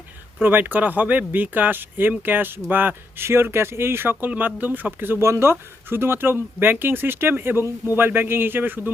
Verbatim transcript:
Provide করা হবে। বিকাশ, M cash বা শিওর ক্যাশ এই সকল মাধ্যম সব কিছু বন্ধ, শুধুমাত্র ব্যাংকিং সিস্টেম এবং মোবাইল ব্যাংকিং হিসেবে শুধু